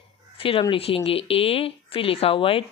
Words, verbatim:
फिर हम लिखेंगे ए, फिर लिखा हुआ है